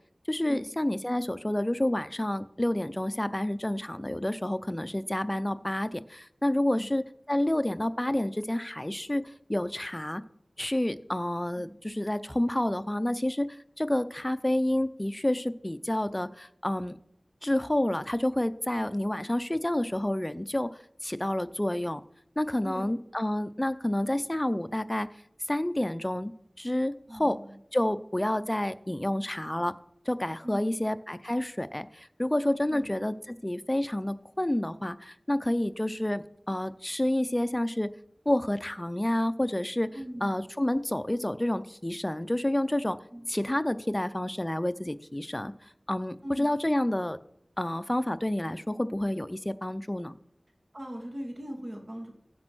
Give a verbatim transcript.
就是像你现在所说的，就是晚上六点钟下班是正常的，有的时候可能是加班到八点。那如果是在六点到八点之间还是有茶去呃，就是在冲泡的话，那其实这个咖啡因的确是比较的，嗯，滞后了，它就会在你晚上睡觉的时候仍旧起到了作用。那可嗯。能呃，那可能在下午大概三点钟之后就不要再饮用茶了，就改喝一嗯。些白开水。如果说真的嗯。觉得自己非常地困的话，那可以就是，呃，吃一些像是薄荷糖呀，或者是，嗯。呃，出门走一走这种提神，就是用这种嗯。其他的替代方式来为自己提神。嗯，不知嗯。道这样的，呃，方法对你来说会不会有一些帮助呢？哦，我觉得一定会有帮助。